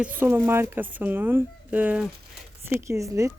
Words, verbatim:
Solo markasının sekizli